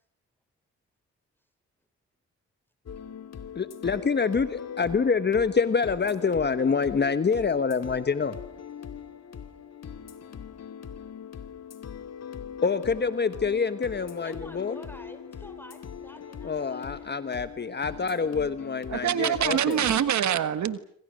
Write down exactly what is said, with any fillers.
Lakini adu adu de don chen bela back to one mo Nigeria wala mo tino. Oh, kada mo Italian kana mo bo. Oh, I'm happy. I thought it was my Nigeria.